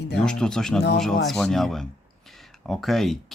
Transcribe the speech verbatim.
Idealnie. Już tu coś na górze no odsłaniałem. Okej.